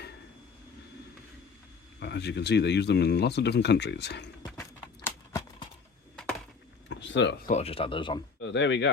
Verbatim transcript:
But as you can see, they use them in lots of different countries. So I thought I'd just add those on. So there we go.